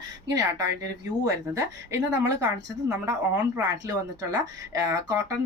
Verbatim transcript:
ഇങ്ങനെയാട്ടോ അതിൻ്റെ ഒരു വ്യൂ വരുന്നത്. ഇന്ന് നമ്മൾ കാണിച്ചത് നമ്മുടെ ഓൺ ബ്രാൻഡിൽ വന്നിട്ടുള്ള കോട്ടൺ